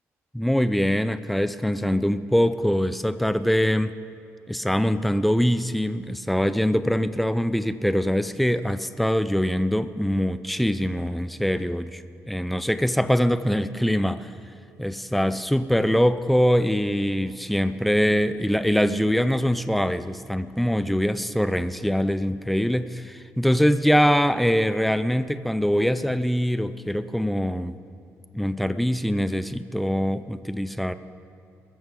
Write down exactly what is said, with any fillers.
Muy bien, acá descansando un poco. Esta tarde estaba montando bici, estaba yendo para mi trabajo en bici, pero sabes que ha estado lloviendo muchísimo, en serio. Yo- eh, no sé qué está pasando con el clima. Está súper loco y siempre, y, la- y las lluvias no son suaves, están como lluvias torrenciales, increíbles. Entonces ya eh, realmente cuando voy a salir o quiero como montar bici necesito utilizar